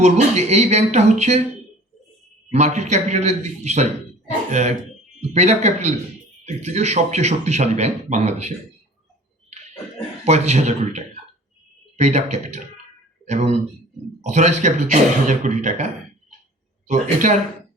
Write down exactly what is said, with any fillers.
বলবো যে এই ব্যাংকটা হচ্ছে মার্কেট ক্যাপিটালের দিক সরি পেড আপ ক্যাপিটালের দিক থেকে সবচেয়ে শক্তিশালী ব্যাংক বাংলাদেশে, পঁয়ত্রিশ হাজার কোটি টাকা পেড আপ ক্যাপিটাল এবং অথরাইজ ক্যাপিটাল চল্লিশ হাজার কোটি টাকা। তো এটার